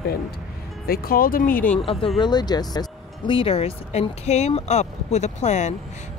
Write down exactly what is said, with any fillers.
They called a meeting of the religious leaders and came up with a plan